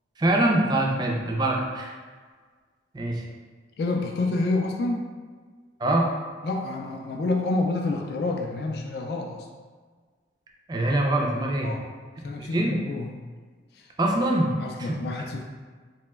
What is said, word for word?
فعلا طيب حلو البركه. ماشي. ايه ده، بتختار هي اصلا؟ اه. لا انا انا بقول لك اه موجوده في الاختيارات، لكن هي مش، هي غلط اصلا. الهلم غلط، امال ايه؟ اه، ثاني اكسيد اكسجين. الكربون. اصلا. اصلا واحد صفر.